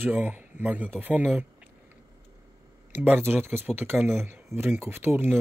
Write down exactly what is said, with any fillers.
Chodzi o magnetofony, bardzo rzadko spotykane w rynku wtórnym.